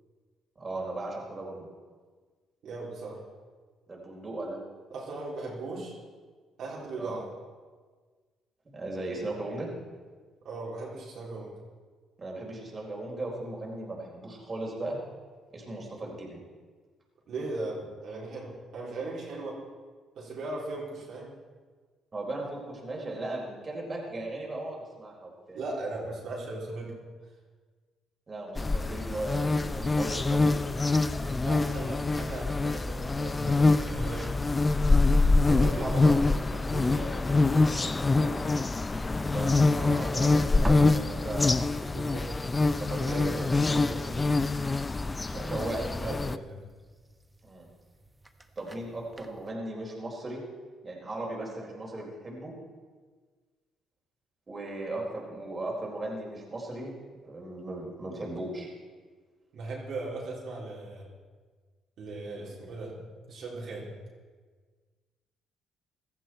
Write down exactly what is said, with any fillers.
اه انا بعشق كولا برضو. جامد بصراحة. ده البندقة ده. أكتر واحد ما بحبوش أي حد اه. بيجعر. زي اسلام كابونجا. اه ما بحبش السمك. انا ما بحبش اسلام كابونجا، وفي مغني ما بحبوش خالص بقى، اسمه مصطفى الجن. ليه؟ ده أغاني حلوة، أنا مش أغاني مش حلوة، بس بيعرف ينكش فاهم. هو بيعرف ينكش ماشي، لا انا بتكلم بقى كاغاني بقى واقعد اسمعها وبتاع. لا أنا ما بسمعش مصطفى الجن. لا مصطفى الجن اللي هو اغانيه خالص خالص بتبقى اكتر واحد كده بيعرف ينكش وبتاع. بيبقى بيطلع بره المود كده فاهم. لو في مثلا حاجه رومانسيه كده بتخليني بتروقني فاهم. أيوة فاهم. مم. طب مين اكتر مغني مش مصري، يعني عربي بس مش مصري بتحبه؟ واكتر واكتر مغني مش مصري ما ما بتحبوش؟ بحب أوقات أسمع ل... ل اسمه إيه ده؟ الشاب خالد.